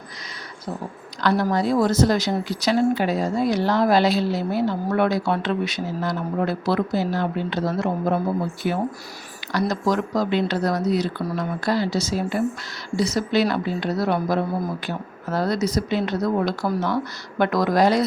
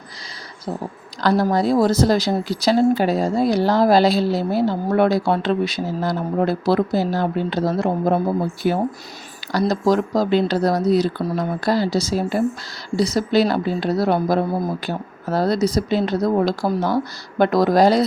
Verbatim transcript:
So அந்த மாதிரி ஒரு சில விஷயங்கள் கிச்சனுன்னு கிடையாது, எல்லா வேலைகள்லையுமே நம்மளுடைய கான்ட்ரிபியூஷன் என்ன, நம்மளுடைய பொறுப்பு என்ன அப்படின்றது வந்து ரொம்ப ரொம்ப முக்கியம். அந்த பொறுப்பு அப்படின்றது வந்து இருக்கணும் நமக்கு. At the same time discipline அப்படின்றது ரொம்ப ரொம்ப முக்கியம். அதாவது டிசிப்ளின்றது ஒழுக்கம் தான், பட் ஒரு வேலையை